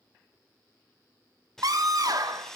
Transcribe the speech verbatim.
(no speech)